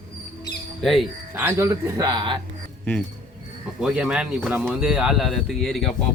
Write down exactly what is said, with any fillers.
டேய் நான் சொல்றதுடா ம் ஓகே மேன். இப்போ நம்ம வந்து ஆள் இடத்துக்கு ஏரிக்கா